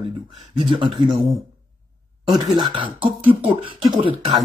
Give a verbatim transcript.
Il dit entrer dans où? Entrer la caille. Qui côté qui côté de caille?